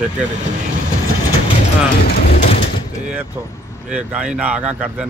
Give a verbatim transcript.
ठेके दी जमीन हाँ ते इत्थों ये गाई ना आगा कर देन